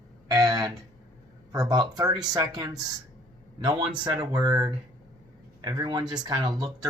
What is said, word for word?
And for about thirty seconds, no one said a word. Everyone just kind of looked